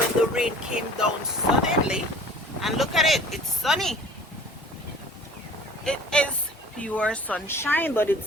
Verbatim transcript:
the rain came down suddenly, and look at it, it's sunny. It is pure sunshine, but it's